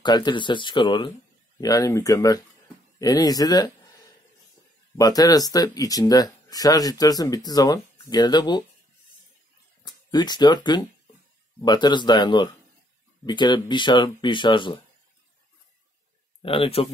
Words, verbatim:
kaliteli ses çıkar orada. Yani mükemmel. En iyisi de bataryası da içinde. Şarj iplersin bittiği zaman genelde bu üç dört gün bataryası dayanıyor. Bir kere bir şarj bir şarjla. Yani çok